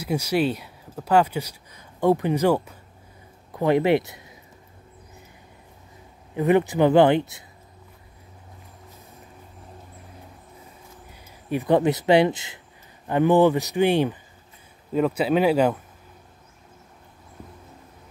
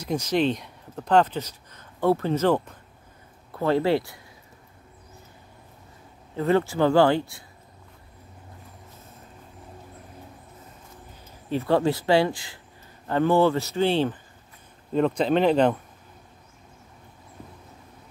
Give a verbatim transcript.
As you can see, the path just opens up quite a bit. If we look to my right, you've got this bench and more of a stream we looked at a minute ago.